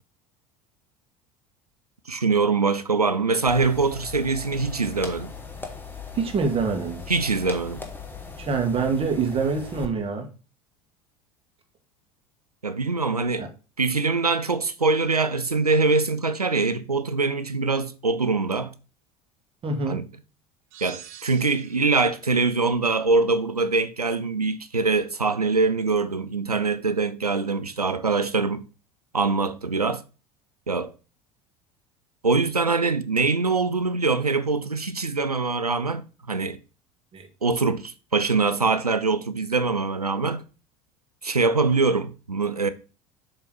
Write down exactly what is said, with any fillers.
Düşünüyorum başka var mı? Mesela Harry Potter serisini hiç izlemedim. Hiç mi izlemedin? Hiç izlemedim. Yani bence izlemelisin onu ya. Ya bilmiyorum hani Ya, bir filmden çok spoiler yersin de hevesim kaçar ya. Harry Potter benim için biraz o durumda. Hı hı. Hani ya çünkü illa ki televizyonda orada burada denk geldim, bir iki kere sahnelerini gördüm. İnternette denk geldim. İşte arkadaşlarım anlattı biraz. Ya o yüzden hani neyin ne olduğunu biliyorum. Harry Potter'ı hiç izlememe rağmen hani e, oturup başına saatlerce oturup izlemememe rağmen şey yapabiliyorum.